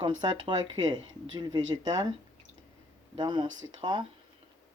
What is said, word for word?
comme ça trois cuillères d'huile végétale dans mon citron.